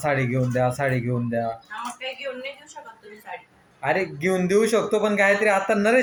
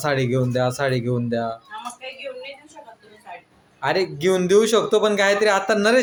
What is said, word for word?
साडी घेऊन द्या, साडी घेऊन द्या. अरे घेऊन देऊ शकतो पण काहीतरी आता नरेश